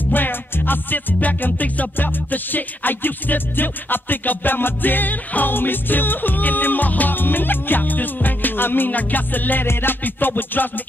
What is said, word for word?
round. I sit back and think about the shit I used to do. I think about my dead homies too. And in my heart, man, I got this pain. I mean, I got to let it out before it drives me